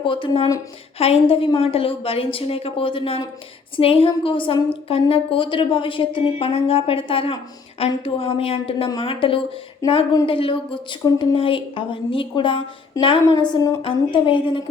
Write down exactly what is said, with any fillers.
పోతున్నాను. హైందవి మాటలు భరించలేకపోతున్నాను. స్నేహం కోసం కన్న కూతురు భవిష్యత్తుని పణంగా పెడతారా అంటూ ఆమె అంటున్న మాటలు నా గుండెల్లో గుచ్చుకుంటున్నాయి. అవన్నీ కూడా నా మనసును అంత వేదనకు